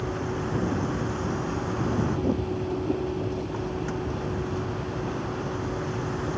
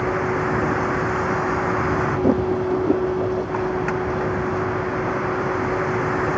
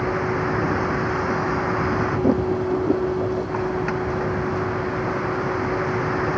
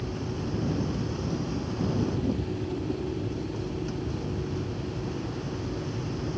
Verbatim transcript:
(no speech)